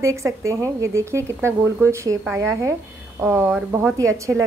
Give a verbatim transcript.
देख सकते हैं, ये देखिए कितना गोल गोल शेप आया है और बहुत ही अच्छे लग